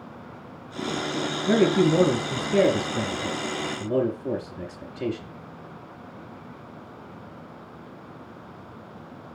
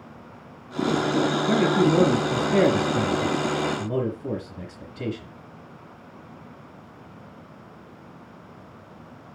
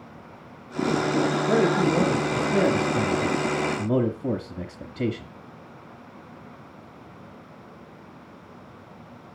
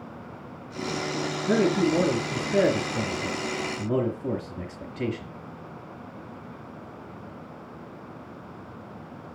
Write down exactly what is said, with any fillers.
Learning to be able to compare this kind of motive force and expectation.